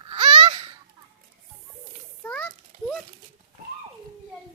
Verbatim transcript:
Ah, sakit.